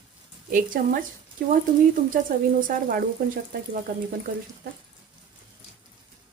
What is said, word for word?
एक चम्मच, किंवा तुम्ही तुमच्या चवीनुसार वाढवू पण शकता किंवा कमी पण करू शकता.